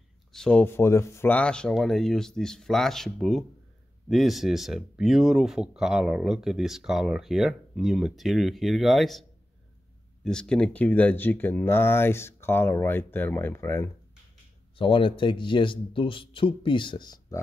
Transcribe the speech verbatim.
So for the flash, I want to use this flash blue. This is a beautiful color. Look at this color here. New material here, guys. This is gonna give that jig a nice color right there, my friend. So I want to take just those two pieces.